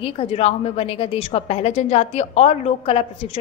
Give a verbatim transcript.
खजुराहो में बनेगा देश का पहला जनजातीय और लोक कला प्रशिक्षण